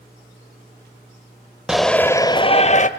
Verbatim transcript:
(no speech)